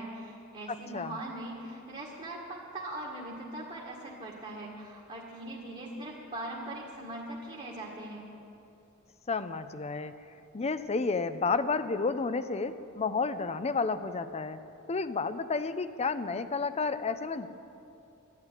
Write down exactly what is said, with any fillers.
ऐसे अच्छा। माहौल में रचनात्मकता और विविधता पर असर पड़ता है और धीरे-धीरे सिर्फ पारंपरिक समर्थक ही रह जाते हैं। समझ गए। ये सही है, बार-बार विरोध होने से माहौल डराने वाला हो जाता है। तो एक बात बताइए कि क्या नए कलाकार ऐसे में